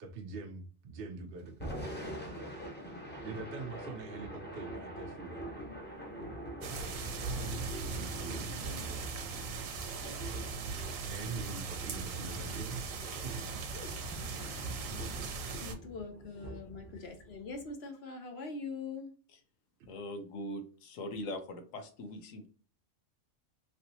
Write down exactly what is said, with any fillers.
tapi jam jam juga dekat. Dia datang masuk naik helikopter di atas juga. And dia tua ke Michael Jackson. Yes, Mustafa, how are you? Uh, good. Sorry lah for the past two weeks.